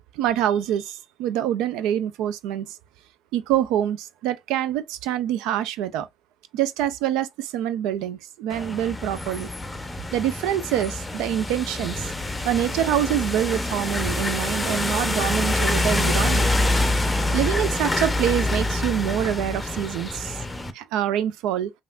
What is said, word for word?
mud houses with the wooden reinforcements, eco homes that can withstand the harsh weather, just as well as the cement buildings when built properly. The difference is the intentions. A nature house is built with harmony in mind and not dominating the environment. Living in such a place makes you more aware of seasons, uh, rainfall,